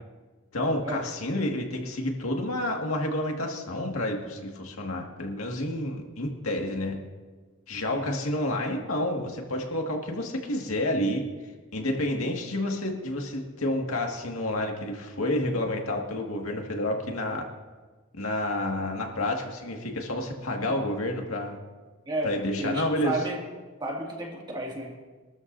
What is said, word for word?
Então, o cassino ele, ele tem que seguir toda uma, uma regulamentação para ele conseguir funcionar, pelo menos em, em tese, né? Já o cassino online, não. Você pode colocar o que você quiser ali, independente de você, de você ter um cassino online que ele foi regulamentado pelo governo federal, que na, na, na prática significa só você pagar o governo para para ele É, porque a deixar. Não, gente não beleza. sabe, sabe o que tem por trás, né?